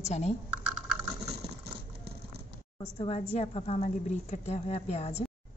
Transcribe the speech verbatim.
चने। उस तो बाद जी आप पावांगे बरीक कट्टिया होया प्याज,